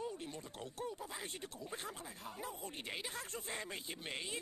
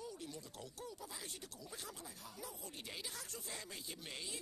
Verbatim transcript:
Oh, die moet ik ook kopen. Waar is hij te kopen? Ik ga hem gelijk halen. Nou, goed idee. Dan ga ik zo ver met je mee.